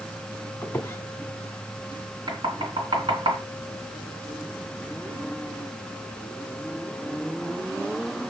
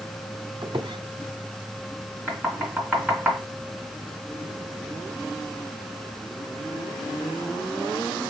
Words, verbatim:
(no speech)